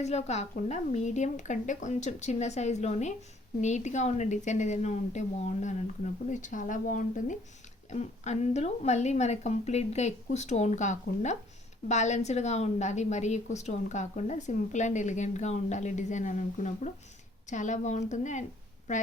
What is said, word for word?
సైజ్లో కాకుండా మీడియం కంటే కొంచెం చిన్న సైజులోనే నీట్గా ఉన్న డిజైన్ ఏదైనా ఉంటే బాగుండు అని అనుకున్నప్పుడు ఇది చాలా బాగుంటుంది. అందులో మళ్ళీ మనకి కంప్లీట్గా ఎక్కువ స్టోన్ కాకుండా బ్యాలెన్స్డ్గా ఉండాలి, మరీ ఎక్కువ స్టోన్ కాకుండా సింపుల్ అండ్ ఎలిగెంట్గా ఉండాలి డిజైన్ అని అనుకున్నప్పుడు చాలా బాగుంటుంది. అండ్